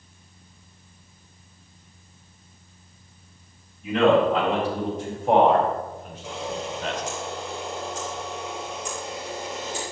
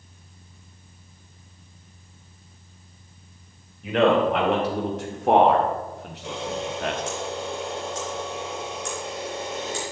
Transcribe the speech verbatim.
You know, I went a little too far, finished the finished the task.